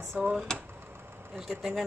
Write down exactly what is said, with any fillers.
sol, el que tengan